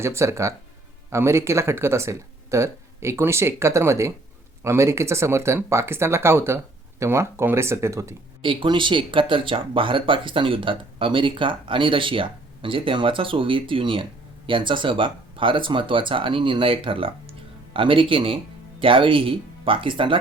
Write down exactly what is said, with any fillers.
भाजप सरकार अमेरिकेला खटकत असेल तर एकोणीसशे एकाहत्तरमध्ये अमेरिकेचं समर्थन पाकिस्तानला का होतं, तेव्हा काँग्रेस सत्तेत होती. एकोणीसशे एकाहत्तरच्या भारत पाकिस्तान युद्धात अमेरिका आणि रशिया म्हणजे तेव्हाचा सोव्हिएत युनियन यांचा सहभाग फारच महत्त्वाचा आणि निर्णायक ठरला. अमेरिकेने त्यावेळीही पाकिस्तानला